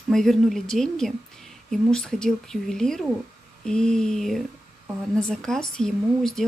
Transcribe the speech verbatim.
Мы вернули деньги, и муж сходил к ювелиру, и на заказ ему сделали